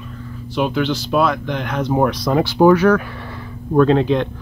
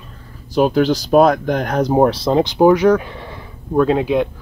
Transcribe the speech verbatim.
So if there's a spot that has more sun exposure, we're going to get